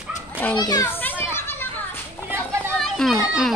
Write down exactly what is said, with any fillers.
Ayan guys. Mm, mm.